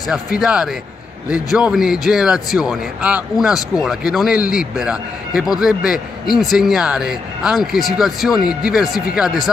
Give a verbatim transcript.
Affidare le giovani generazioni a una scuola che non è libera, che potrebbe insegnare anche situazioni diversificate